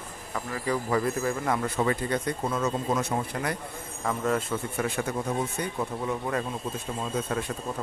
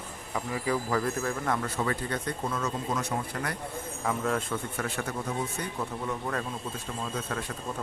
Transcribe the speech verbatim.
আপনারা কেউ ভয় পেতে পারবেন না, আমরা সবাই ঠিক আছে, কোনো রকম কোনো সমস্যা নাই। আমরা সচিব স্যারের সাথে কথা বলছি, কথা বলার পর এখন উপদেষ্টা মহোদয় স্যারের সাথে কথা